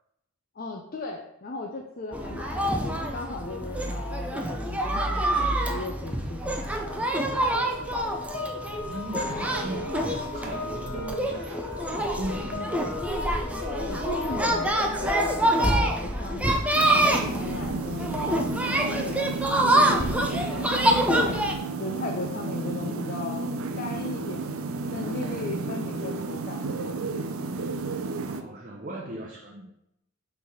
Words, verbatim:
嗯，对，然后我就吃了两个，哦妈，刚好就是。一个人I'm playing on my iPhone. He's actually. Oh God, stop it! Stop it! My iPhone's gonna fall off. Wait, stop it. 泰国上面的东西要干一点，等这里身体就不干。是，我也比较喜欢。